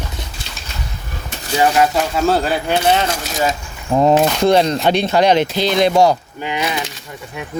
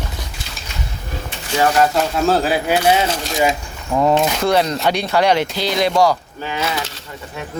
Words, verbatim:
เดี๋ยวการซ้อมคัมเมอร์ก็ได้เทแล้วน้องก็เลยอ๋อเพื่อนอดินเขาแล้วเลยเทเลยบ่แม่เขาจะเท